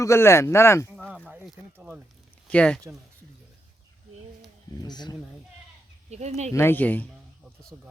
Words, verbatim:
করলেন দাঁড়ান কে নাই কে